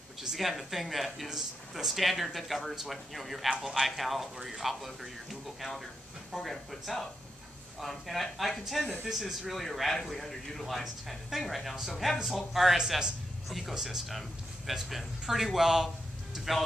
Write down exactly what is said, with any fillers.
which is again the thing that is the standard that governs what you know your Apple iCal or your Outlook or your Google Calendar program puts out. Um, and I, I contend that this is really a radically underutilized kind of thing right now. So we have this whole R S S ecosystem that's been pretty well developed.